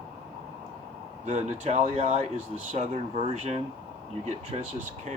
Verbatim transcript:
The Natalii is the southern version. You get Trissus